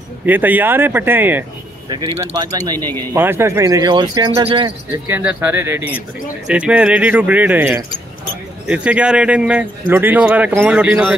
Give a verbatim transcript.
ये तैयार है पट्टे हैं ये तकरीबन पाँच पाँच महीने के पाँच पाँच महीने के और इसके अंदर जो है इसके अंदर सारे रेडी हैं, इसमें रेडी टू ब्रीड है। इसके क्या रेट है इनमें? लोटिनो वगैरह कॉमन लोटिनो